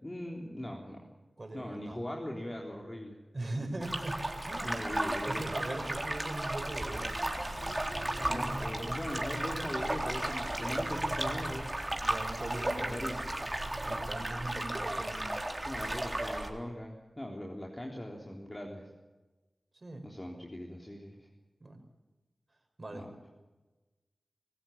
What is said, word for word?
Mm, no, no. ¿Cuál No, sería? ni No. jugarlo ni verlo, horrible. Un aburrido, Es que, a ver, es que yo soy un poco de dos. Eh, bueno, a ver, vos sabés que por eso tenés que cumpleaños, realmente me encantaría. Me encanta, es un bonito juego. Una ruta, bronca. No, lo- las canchas son grandes, Sí, no son chiquititas, sí, sí, sí. bueno. Vale. No,